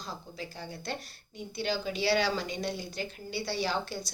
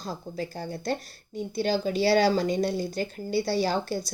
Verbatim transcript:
ಹಾಕೋಬೇಕಾಗತ್ತೆ. ನಿಂತಿರೋ ಗಡಿಯಾರ ಮನೆಯಲ್ಲಿದ್ದರೆ ಖಂಡಿತ ಯಾವ ಕೆಲಸ